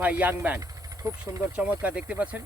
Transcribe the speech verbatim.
ভাই young man, খুব সুন্দর চমৎকার দেখতে পাচ্ছেন।